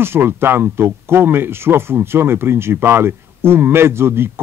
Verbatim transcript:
soltanto come sua funzione principale un mezzo di